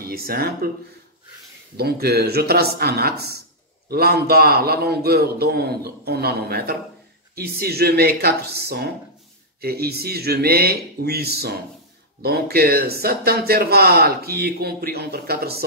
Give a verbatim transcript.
simple. Donc, euh, je trace un axe. Lambda, la longueur d'onde en nanomètres. Ici, je mets quatre cents. Et ici, je mets huit cents. Donc, euh, cet intervalle qui est compris entre quatre cents